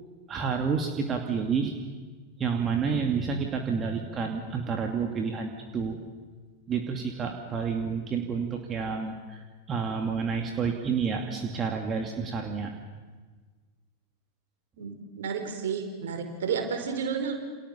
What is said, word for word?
harus kita pilih yang mana yang bisa kita kendalikan antara dua pilihan itu. Gitu sih Kak, paling mungkin untuk yang uh, mengenai stoik ini ya, secara garis besarnya. Menarik sih, menarik. Tadi apa sih judulnya?